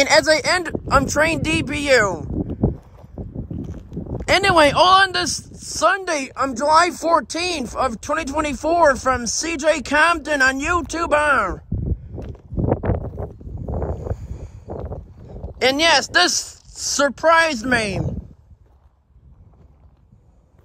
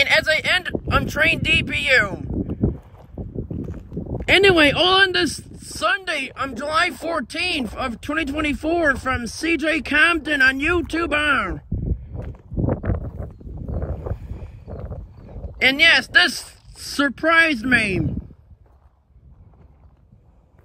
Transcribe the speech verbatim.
And as I end, I'm train D P U. Anyway, on this Sunday, on July fourteenth of twenty twenty-four, from C J Compton on YouTube. And yes, this surprised me.